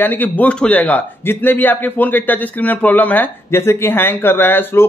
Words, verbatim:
यानी कि बूस्ट हो जाएगा। जितने भी आपके फोन के टच स्क्रीन में प्रॉब्लम है, जैसे कि हैंग कर रहा है, स्लो